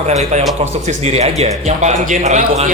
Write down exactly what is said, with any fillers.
realitanya lo konstruksi sendiri aja. Yang paling general